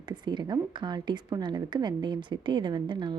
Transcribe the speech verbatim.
சீரகம், கால் டீஸ்பூன் அளவுக்கு வெந்தயம் சேர்த்து இதை வந்து நல்லா